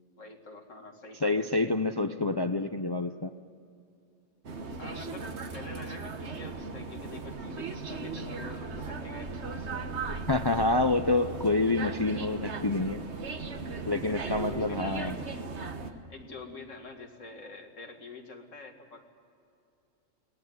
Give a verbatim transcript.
वही तो, हाँ सही कह सही रहे हो। सही तुमने सोच के बता दिया लेकिन जवाब इसका। हाँ मतलब पहले लगा कि ठीक है उस लड़के के देखो नीचे Please किसी के change टकरा here हुआ तो for the फंसेंगे। subway Tozan line. हाँ वो तो कोई भी मशीन हो सकती नहीं है, लेकिन इसका मतलब हाँ। एक जोक भी था ना जिससे तेरा टीवी चलता है तो